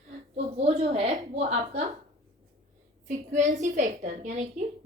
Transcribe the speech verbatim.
तो वो जो है वो आपका फ्रीक्वेंसी फैक्टर यानी कि